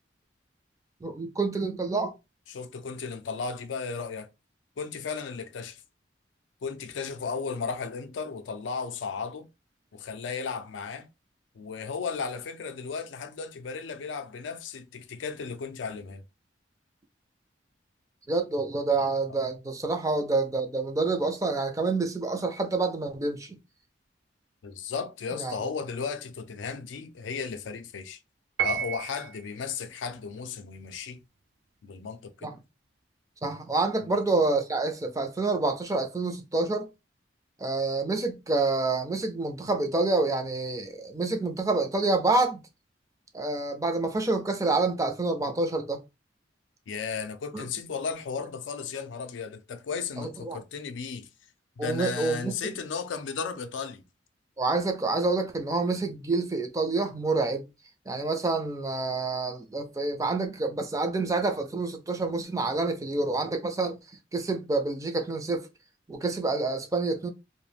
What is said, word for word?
كنت اللي مطلعه. شفت كنت اللي مطلعه دي بقى، ايه رأيك؟ كنت فعلا اللي اكتشف. كنت اكتشفه اول ما راح الانتر وطلعه وصعده وخلاه يلعب معاه. وهو اللي على فكرة دلوقتي لحد دلوقتي باريلا بيلعب بنفس التكتيكات اللي كنت علمها له. بجد والله، ده ده ده الصراحة، ده ده ده مدرب أصلا يعني، كمان بيسيب أثر حتى بعد ما بيمشي. بالظبط يا اسطى، يعني هو دلوقتي توتنهام دي هي اللي فريق فاشل. هو حد بيمسك حد موسم ويمشيه بالمنطق كده؟ صح. صح. وعندك برضو ساعة- في ألفين وأربعتاشر ألفين وستاشر، آه مسك آه مسك منتخب إيطاليا يعني. مسك منتخب إيطاليا بعد آه بعد ما فشلوا كأس العالم بتاع ألفين وأربعتاشر ده. يا انا كنت نسيت والله الحوار ده خالص، يا نهار ابيض، انت كويس اه انك طبعا. فكرتني بيه. ده وم- انا نسيت ومسك. ان هو كان بيدرب ايطالي. وعايزك عايز اقول لك ان هو مسك جيل في ايطاليا مرعب. يعني مثلا آه، في في عندك، بس قدم ساعتها في ألفين وستاشر موسم عالمي في اليورو. عندك مثلا كسب بلجيكا اتنين صفر، وكسب اسبانيا اتنين.